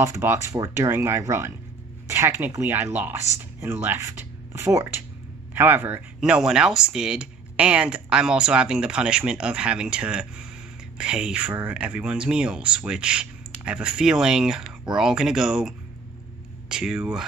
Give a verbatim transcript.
off the box fort during my run. Technically, I lost and left the fort. However, no one else did, and I'm also having the punishment of having to pay for everyone's meals, which I have a feeling we're all gonna go to